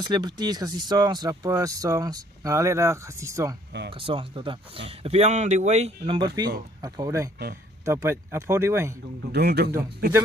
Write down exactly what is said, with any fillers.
Celebrities kasih songs, rappers songs, nah alet dah kasih song, ha. Kasong tu tak. Ha. Tapi yang di way number P, apa udah? Dapat apa di way? Dung dung dung.